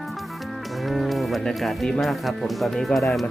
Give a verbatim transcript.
โอ้บรรยากาศดีมากครับผมตอนนี้ก็ได้มา